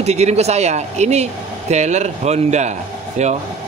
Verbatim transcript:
Dikirim ke saya, ini dealer Honda, yo.